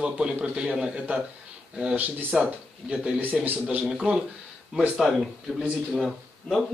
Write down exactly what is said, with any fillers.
Полипропилена это шестьдесят где-то или семьдесят даже микрон. Мы ставим приблизительно на